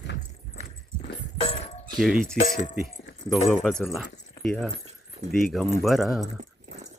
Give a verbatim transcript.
केळीची शेती दोघं बाजूला. या दिगंबरा